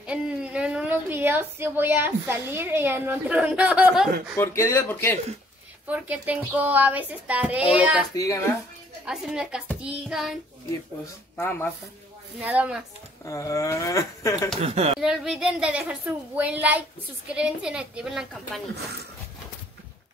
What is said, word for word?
En, en unos videos sí voy a salir y en otros no. ¿Por qué? Dile por qué. Porque tengo a veces tareas. O lo castigan, ¿ah? ¿eh? A veces me castigan. Y pues nada más. ¿eh? Nada más. Ah. No olviden de dejar su buen like, suscríbanse y activen la campanita.